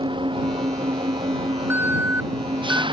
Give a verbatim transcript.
(no speech)